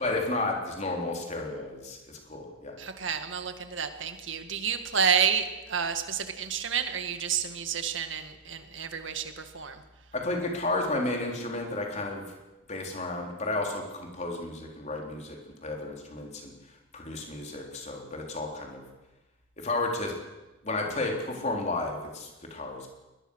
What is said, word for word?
But if not, just normal stereo is, is cool, yeah. Okay, I'm gonna look into that, thank you. Do you play a specific instrument, or are you just a musician in, in every way, shape, or form? I play guitar as my main instrument that I kind of base around, but I also compose music and write music and play other instruments and produce music, so, but it's all kind of, if I were to, when I play, perform live, it's guitars